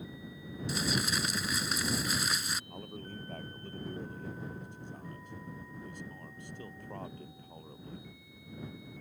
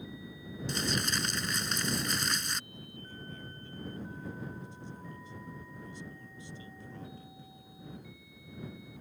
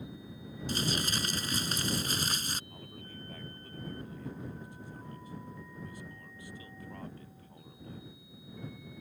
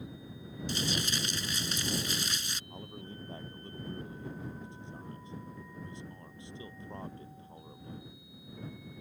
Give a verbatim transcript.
Oliver leaned back a little wearily and closed his eyes. His arms still throbbed intolerably.